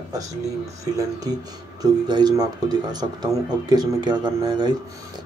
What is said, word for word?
असली विलन की, जो कि गाइज मैं आपको दिखा सकता हूँ। अब केस में क्या करना है गाइज,